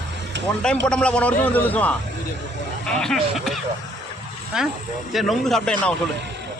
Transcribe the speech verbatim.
one time போட்டோம்ல போன வருஷம் வந்து சொல்லுச்சுமா ஆ சரி நொங்கு சாப்பிட்டா என்ன ஆகும் சொல்லு